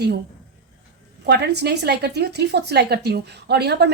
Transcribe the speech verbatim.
हूँ, कॉटन नहीं सिलाई करती हूँ, थ्री फोर्थ सिलाई करती हूँ। और यहाँ पर